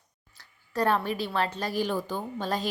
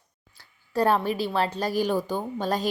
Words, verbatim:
तर आम्ही डी मार्टला गेलो होतो. मला हे